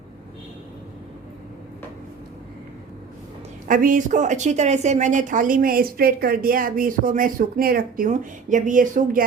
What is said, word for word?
अभी इसको अच्छी तरह से मैंने थाली में स्प्रेड कर दिया। अभी इसको मैं सूखने रखती हूँ। जब ये सूख जाए